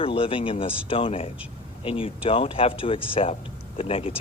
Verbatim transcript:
You're living in the Stone Age, and you don't have to accept the negativity.